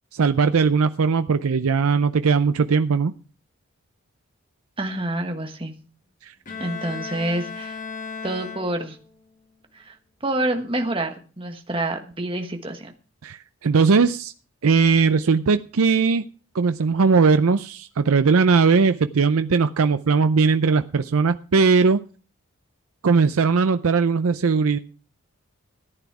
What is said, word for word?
salvarte de alguna forma porque ya no te queda mucho tiempo, ¿no? Ajá, algo así. Entonces, todo por, por mejorar nuestra vida y situación. Entonces, eh, resulta que comenzamos a movernos a través de la nave, efectivamente nos camuflamos bien entre las personas, pero comenzaron a notar algunos de seguridad